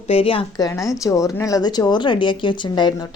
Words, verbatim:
ഉപ്പേരി ആക്കുകയാണ്. ചോറിനുള്ളത് ചോറ് റെഡിയാക്കി വെച്ചിട്ടുണ്ടായിരുന്നു.